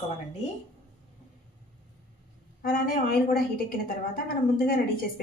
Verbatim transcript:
కావాలండి. అలానే ఆయిల్ కూడా హీట్ ఎక్కిన తర్వాత మనం ముందుగా రెడీ చేసి